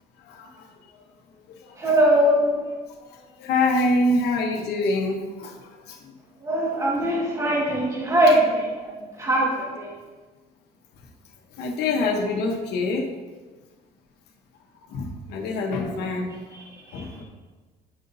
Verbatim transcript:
Hello. Hi, how are you doing? Well, I'm doing fine, thank you. How are you doing? And how's your day? My day has been okay. My day has been fine.